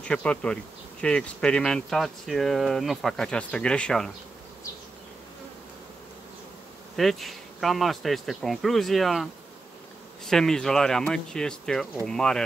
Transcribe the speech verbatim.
începători. Cei experimentați nu fac această greșeală. Deci, cam asta este concluzia. Semi-izolarea măcii este o mare